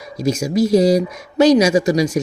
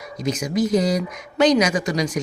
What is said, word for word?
Ibig sabihin, may natutunan sila